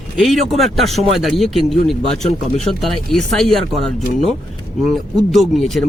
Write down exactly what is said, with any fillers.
এইরকম একটা সময় দাঁড়িয়ে কেন্দ্রীয় নির্বাচন কমিশন তারা এসআইআর করার জন্য উদ্যোগ নিয়েছেন।